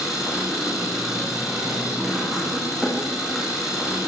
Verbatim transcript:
(no speech)